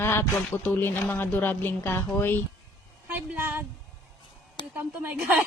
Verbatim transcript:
At huwag putulin ang mga durableng kahoy. Hi vlog! Welcome to my guys!